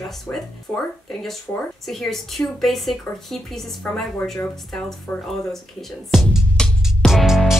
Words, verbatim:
dress with. Four, getting just four. So here's two basic or key pieces from my wardrobe styled for all those occasions.